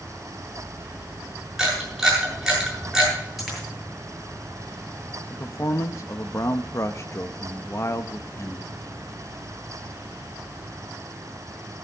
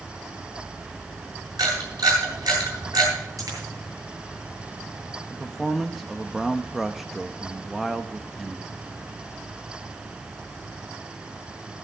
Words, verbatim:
The performance of a brown thrush drove him wild with envy.